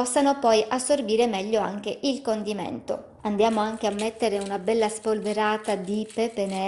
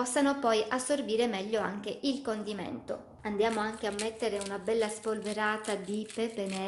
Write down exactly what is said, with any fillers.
possano poi assorbire meglio anche il condimento. Andiamo anche a mettere una bella spolverata di pepe nero